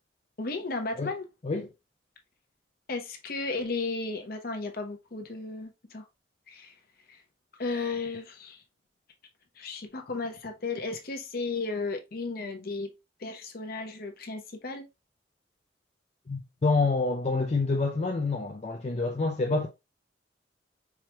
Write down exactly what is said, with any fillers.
Oui, d'un Oui, Batman? oui. Est-ce qu'elle est... Bah, attends, il n'y a pas beaucoup de... Attends. Euh... Je sais pas comment elle s'appelle. Est-ce que c'est euh, une des personnages principales? Dans, dans le film de Batman, non. Dans le film de Batman, c'est Batman.